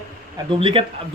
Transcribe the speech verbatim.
duplicate